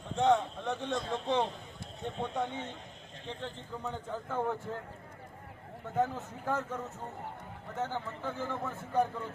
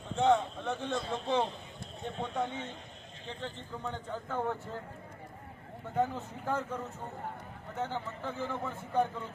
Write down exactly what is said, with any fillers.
બધા અલગ અલગ લોકો એ પોતાની સ્ટ્રેટેજી પ્રમાણે ચાલતા હોય છે. હું બધાનો સ્વીકાર કરું છું, બધાના મંતવ્યોનો પણ સ્વીકાર કરું છું.